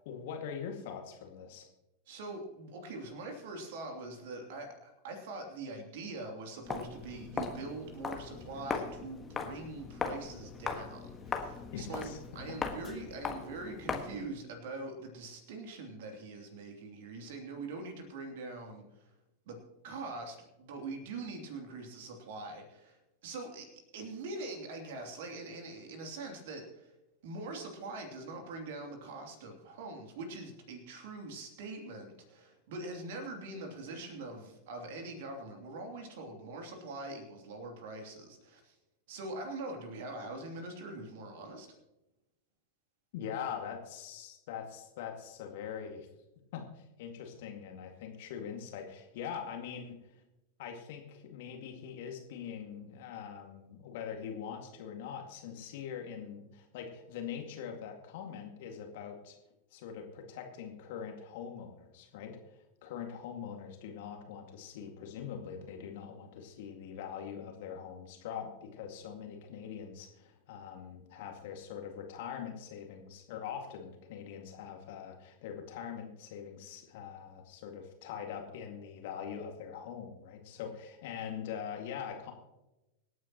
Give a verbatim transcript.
What are your thoughts from this? So, okay, so my first thought was that I I thought the idea was supposed to be you build more supply to bring prices down. So I am very I am very confused about the distinction that he is making here. He's saying, no, we don't need to bring down the cost, but we do need to increase the supply. So admitting, I guess, like in, in, in a sense that more supply does not bring down the cost of homes, which is a true statement, but has never been the position of, of any government. We're always told more supply equals lower prices. So I don't know, do we have a housing minister who's more honest? Yeah, that's that's that's a very interesting and I think true insight. Yeah, I mean, I think maybe he is being, um, whether he wants to or not, sincere in, like, the nature of that comment is about sort of protecting current homeowners, right? Current homeowners do not want to see, presumably they do not want to see the value of their homes drop because so many Canadians um, have their sort of retirement savings, or often Canadians have uh, their retirement savings uh, sort of tied up in the value of their home, right? So, and uh, yeah, I